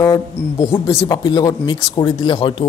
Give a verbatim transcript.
বহুত বেছি পাপিৰ লগত মিক্স কৰি দিলে হয়তো